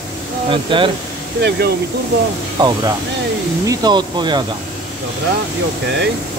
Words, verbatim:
No, Enter. Tyle wzięło mi turbo. Dobra. I mi to odpowiada. Dobra i okej. Okay.